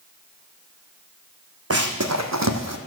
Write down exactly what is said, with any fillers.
(no speech)